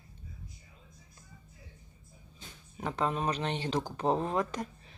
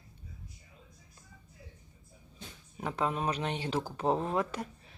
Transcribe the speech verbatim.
Напевно, можна їх докуповувати.